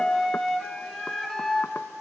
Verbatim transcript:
(no speech)